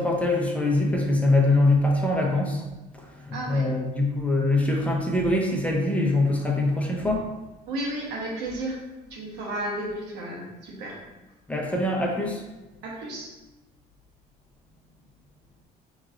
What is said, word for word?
reportage sur les îles parce que ça m'a donné envie de partir en vacances. Ah ouais. Euh, du coup, euh, je te ferai un petit débrief si ça te dit et on peut se rappeler une prochaine fois. Oui, oui, avec plaisir. Tu me feras un débrief, euh, super. Bah, très bien, à plus. À plus.